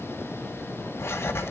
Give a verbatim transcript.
(no speech)